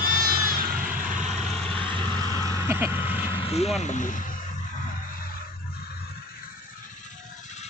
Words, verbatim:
Iwan demi